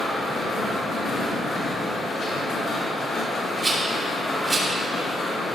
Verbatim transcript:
(no speech)